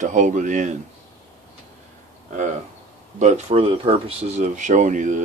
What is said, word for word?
to hold it in. Uh, but for the purposes of showing you